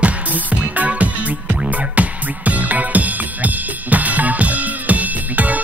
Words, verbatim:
(no speech)